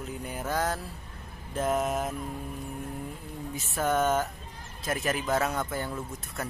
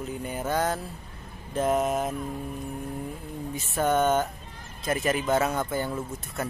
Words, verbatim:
kulineran dan bisa cari-cari barang apa yang lu butuhkan.